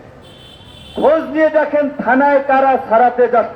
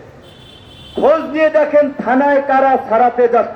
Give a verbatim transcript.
খোঁজ নিয়ে দেখেন থানায় কারা ছাড়াতে যাচ্ছে।